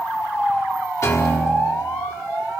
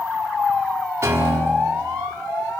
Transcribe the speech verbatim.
(no speech)